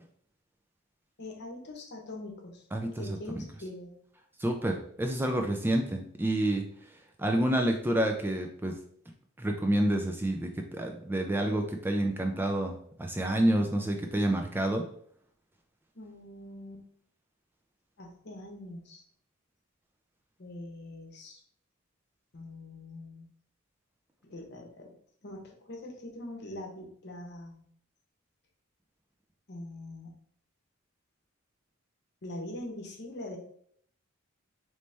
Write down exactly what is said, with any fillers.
Eh, hábitos atómicos Hábitos de James atómicos. Clear. Súper, eso es algo reciente. ¿Y alguna lectura que pues recomiendes así, de, que, te- de, de algo que te haya encantado hace años, no sé, que te haya marcado? Mm, hace años, pues... mm, la- la- no recuerdo el título, la, vi- la, eh, la vida invisible de